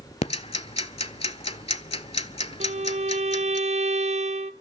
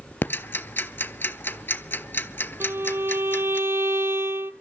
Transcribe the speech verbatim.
(no speech)